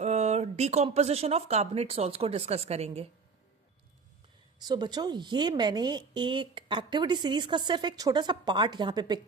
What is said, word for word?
Decomposition of carbonate salts को discuss करेंगे। सो so, बच्चों ये मैंने एक एक्टिविटी सीरीज का सिर्फ एक छोटा सा पार्ट यहाँ पे पिक